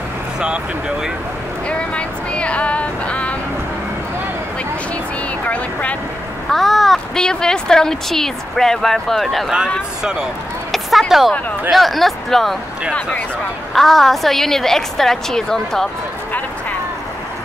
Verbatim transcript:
Soft and doughy. It reminds me of um, like cheesy garlic bread. Ah, do you feel strong cheese flavor for that one? Uh, it's subtle. It's subtle. It's subtle. Yeah. No, not strong. Yeah, not, not very strong. strong. Ah, so you need extra cheese on top. Out of ten.